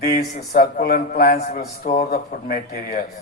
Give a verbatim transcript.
These succulent plants will store the food materials.